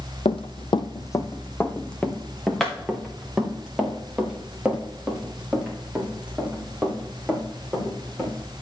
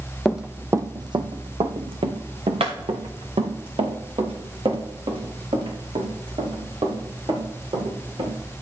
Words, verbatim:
(no speech)